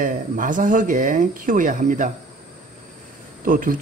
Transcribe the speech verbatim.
마사하게 키워야 합니다. 또 둘째,